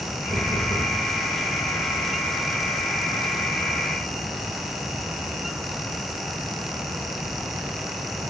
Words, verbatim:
(no speech)